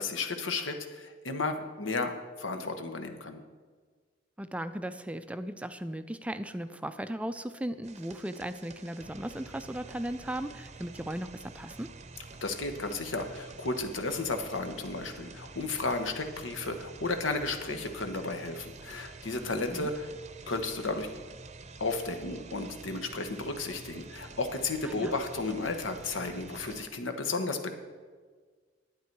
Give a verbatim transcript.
dass sie Schritt für Schritt immer mehr Verantwortung übernehmen können. Oh, danke, das hilft. Aber gibt es auch schon Möglichkeiten, schon im Vorfeld herauszufinden, wofür jetzt einzelne Kinder besonders Interesse oder Talent haben, damit die Rollen noch besser passen? Das geht ganz sicher. Kurze Interessensabfragen zum Beispiel, Umfragen, Steckbriefe oder kleine Gespräche können dabei helfen. Diese Talente könntest du dadurch aufdecken und dementsprechend berücksichtigen. Auch gezielte Beobachtungen im Alltag zeigen, wofür sich Kinder besonders be